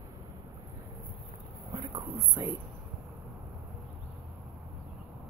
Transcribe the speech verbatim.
What a cool sight.